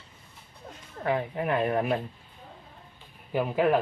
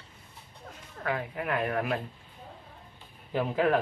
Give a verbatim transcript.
Rồi cái này là mình dùng cái lực